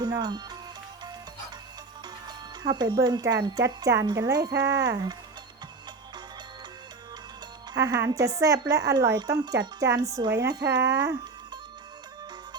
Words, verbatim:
พี่น้องเข้าไปเบิ่งการจัดจานกันเลยค่ะอาหารจะแซ่บและอร่อยต้องจัดจานสวยนะคะ